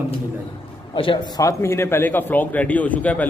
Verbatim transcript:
अच्छा, सात महीने पहले का व्लॉग रेडी हो चुका है। पहले